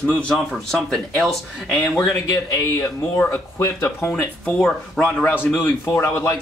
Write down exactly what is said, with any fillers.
moves on from something else, and we're going to get a more equipped opponent for Ronda Rousey moving forward. I would like